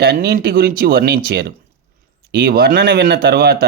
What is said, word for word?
వీటన్నింటి గురించి వర్ణించారు. ఈ వర్ణన విన్న తర్వాత